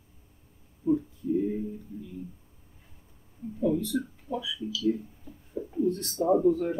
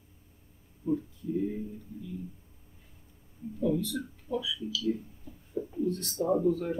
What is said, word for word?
Porque... Então, isso eu achei que os estados eram